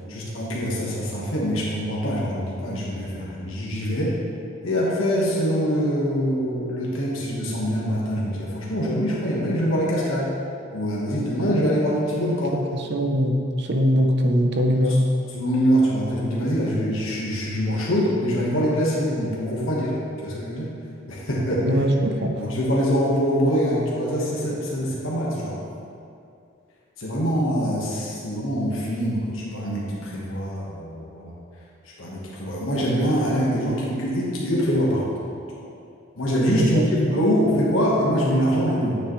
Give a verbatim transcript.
Justement, ok, ça, ça, ça en fait, mais je ne comprends pas, genre, pourquoi je devrais faire. J'y vais. Et après, selon le, le thème, si je me sens bien le matin, je me dis, ah, franchement, aujourd'hui, je crois, il y a moyen que je vais voir les cascades. Ou euh, vas-y, demain, je vais aller voir un petit volcan. Ok, selon, selon donc ton, ton humeur. Selon mon humeur, tu vois, après, je me dis, vas-y, là, je, vais- je, je- je suis d'humeur chaude, mais je vais aller voir les glaciers, donc pour refroidir. Tu vois ce que je veux dire? Ouais, je comprends. Alors, je vais voir les aurores boréales, tu vois, ça, c'est c'est- c'est- c'est pas mal, ce genre. C'est vraiment, euh, c'est vraiment mon feeling, quoi. Je suis pas un mec qui prévoit. euh, voilà. Je suis pas un mec qui prévoit. Moi, j'aime bien aller avec des gens qui, qui, qui eux prévoient pas, tu vois. Moi, j'aime juste, tu me dis, oh, on fait quoi? Et moi, je mets l'argent et on y va.